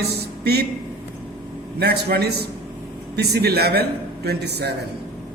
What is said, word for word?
is P E E P. Next one is P C B level twenty-seven.